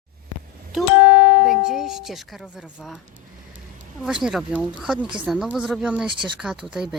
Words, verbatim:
Tu będzie ścieżka rowerowa. Właśnie robią. Chodnik jest na nowo zrobiony, ścieżka tutaj będzie.